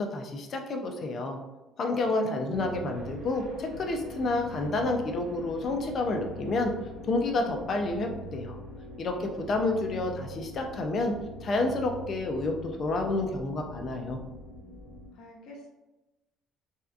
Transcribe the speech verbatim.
다시 시작해 보세요. 환경을 단순하게 만들고 체크리스트나 간단한 기록으로 성취감을 느끼면 동기가 더 빨리 회복돼요. 이렇게 부담을 줄여 다시 시작하면 자연스럽게 의욕도 돌아오는 경우가 많아요. 알겠